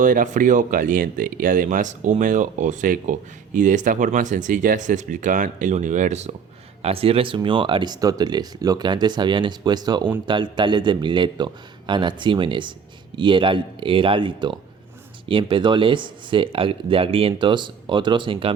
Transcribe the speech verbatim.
era frío o caliente, y además húmedo o seco, y de esta forma sencilla se explicaban el universo. Así resumió Aristóteles lo que antes habían expuesto un tal Tales de Mileto, Anaxímenes y Heráclito, y Empédocles de Agrientos. Otros en cambio